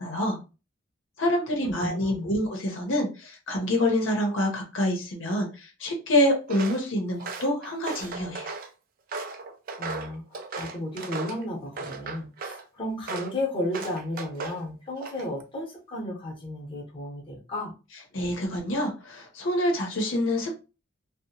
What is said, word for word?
있어요. 사람들이 많이 모인 곳에서는 감기 걸린 사람과 가까이 있으면 쉽게 옮을 수 있는 것도 한 가지 이유예요. 아, 아직 어디로 못 갔나 봐, 그러면. 그럼 감기에 걸리지 않으려면 평소에 어떤 습관을 가지는 게 도움이 될까? 네, 그건요. 손을 자주 씻는 습